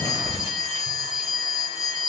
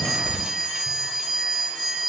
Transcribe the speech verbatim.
(no speech)